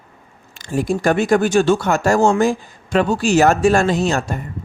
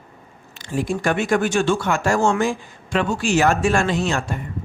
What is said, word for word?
लेकिन कभी कभी जो दुख आता है वो हमें प्रभु की याद दिला नहीं आता है।